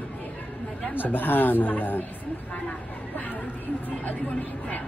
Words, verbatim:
subxaan allah